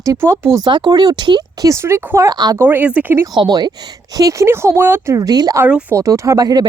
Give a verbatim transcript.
ৰাতিপুৱা পূজা কৰি উঠি খিচিৰি খোৱাৰ আগৰ এই যিখিনি সময় সেইখিনি সময়ত ৰীল আৰু ফটো উঠাৰ বাহিৰে